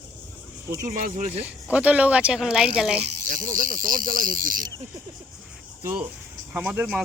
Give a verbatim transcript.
প্রচুর মাছ ধরেছে। কত লোক আছে এখন লাইট জ্বালায়, এখনো দেখ না টর্চ জ্বালায় ধরতেছে। তো আমাদের মাছ